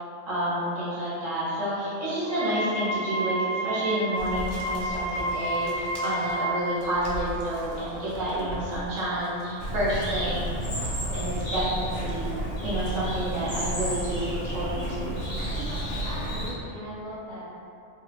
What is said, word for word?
um, things like that. So it's just a nice thing to do, like especially in the morning to kind of start the day on like a really positive note and get that, you know, sunshine first thing. And it's definitely, you know, something that I really do look forward to. And I love that